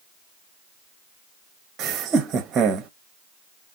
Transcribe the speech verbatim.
(no speech)